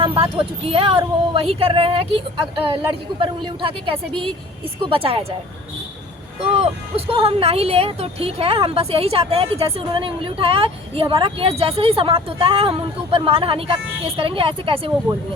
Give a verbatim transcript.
हम बात हो चुकी है और वो वही कर रहे हैं कि लड़की के ऊपर उंगली उठा के कैसे भी इसको बचाया जाए, तो उसको हम ना ही लें तो ठीक है। हम बस यही चाहते हैं कि जैसे उन्होंने उंगली उठाया, ये हमारा केस जैसे ही समाप्त होता है हम उनके ऊपर मानहानि का केस करेंगे, ऐसे कैसे वो बोल रहे हैं।